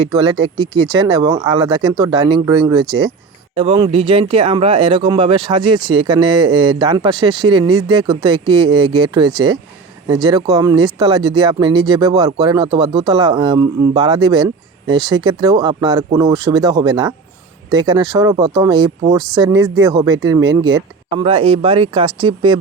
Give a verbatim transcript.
Toilet, একটি kitchen এবং আলাদা কিন্তু ডাইনিং ড্রয়িং রয়েছে এবং ডিজাইনটি আমরা এরকমভাবে সাজিয়েছি। এখানে ডান পাশে সিঁড়ির নিচ দিয়ে কিন্তু একটি গেট রয়েছে। যেরকম নিচতলা যদি আপনি নিজে ব্যবহার করেন অথবা দোতলা ভাড়া দিবেন সেই ক্ষেত্রেও আপনার কোনো অসুবিধা হবে না। তো এখানে সর্বপ্রথম এই পোর্চের নিচ দিয়ে হবে এটির মেন গেট। আমরা এই বাড়ির কাজটি পেয়ে